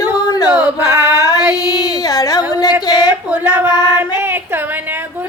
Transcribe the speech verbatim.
भाई अड़हुल के फुलवा में कवन